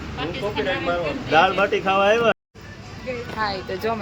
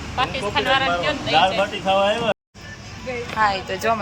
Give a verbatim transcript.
પાકિસ્તાન વાળાને કેમ દાળ બાટી ખાવા આવ્યા. હા તો જો